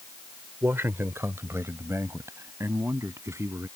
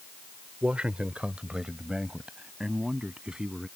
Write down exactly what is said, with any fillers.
Washington contemplated the banquet, and wondered if he were